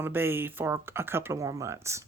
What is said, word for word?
to be for a couple of more months.